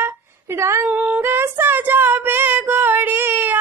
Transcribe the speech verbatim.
रंग सजाबे गोड़िया